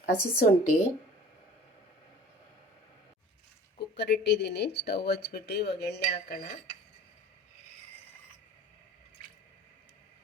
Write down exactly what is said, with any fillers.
ಹಸಿಶುಂಠಿ, cooker ಇಟ್ಟಿದ್ದೀನಿ. Stove ಹಚ್ಬಿಟ್ಟು ಇವಾಗ ಎಣ್ಣೆ ಹಾಕೋಣ.